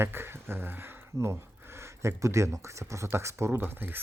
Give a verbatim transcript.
Як, ну, як будинок. Це просто так споруда, так